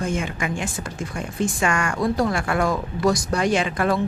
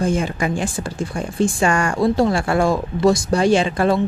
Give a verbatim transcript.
bayarkan ya, seperti kayak Visa. Untung lah kalau bos bayar, kalau